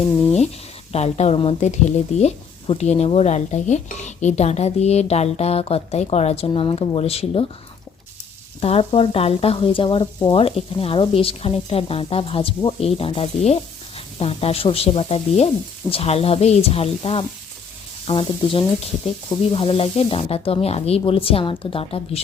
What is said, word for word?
নিয়ে ডালটা ওর মধ্যে ঢেলে দিয়ে ফুটিয়ে নেব ডালটাকে। এই ডাঁটা দিয়ে ডালটা কর্তাই করার জন্য আমাকে বলেছিল। তারপর ডালটা হয়ে যাওয়ার পর এখানে আরও বেশ খানিকটা ডাঁটা ভাজবো। এই ডাঁটা দিয়ে ডাঁটা সর্ষে বাটা দিয়ে ঝাল হবে। এই ঝালটা আমাদের দুজনের খেতে খুবই ভালো লাগে। ডাঁটা তো আমি আগেই বলেছি আমার তো ডাঁটা ভীষণ